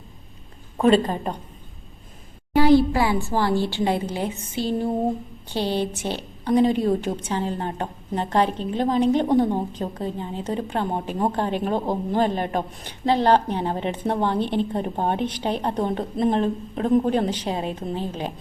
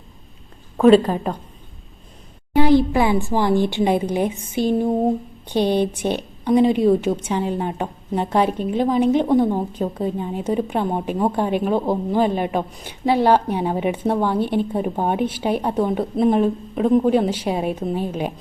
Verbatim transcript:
കൊടുക്കാം കേട്ടോ. ഞാൻ ഈ പ്ലാന്റ്സ് വാങ്ങിയിട്ടുണ്ടായിരുന്നില്ലേ സിനു കെ ജെ അങ്ങനെ ഒരു യൂട്യൂബ് ചാനലിൽ നിന്നാണ് കേട്ടോ. നിങ്ങൾക്ക് ആർക്കെങ്കിലും വേണമെങ്കിൽ ഒന്ന് നോക്കി നോക്ക്. ഞാനിതൊരു പ്രൊമോട്ടിങ്ങോ കാര്യങ്ങളോ ഒന്നുമല്ല കേട്ടോ. എന്നല്ല, ഞാൻ അവരുടെ അടുത്ത് നിന്ന് വാങ്ങി എനിക്ക് ഒരുപാട് ഇഷ്ടമായി, അതുകൊണ്ട് നിങ്ങളോടും കൂടി ഒന്ന് ഷെയർ ചെയ്തേ ഇല്ലേ.